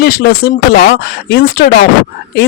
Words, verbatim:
இங்கிலீஷ்ல சிம்பிளா instead of